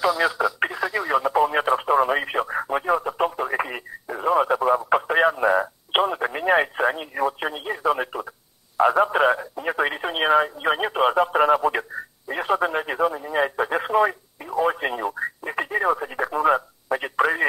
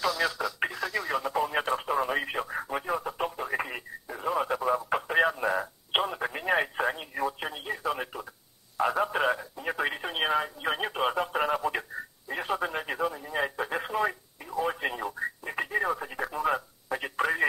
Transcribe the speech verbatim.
то место, пересадил ее на полметра в сторону и все. Но дело-то в том, что если зона-то была постоянная, зоны-то меняются, они вот сегодня есть зоны тут, а завтра нету, или сегодня ее нету, а завтра она будет. И особенно эти зоны меняются весной и осенью. Если дерево садить, так нужно, значит, проверить.